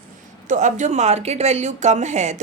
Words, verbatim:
तो अब जो मार्केट वैल्यू कम है तो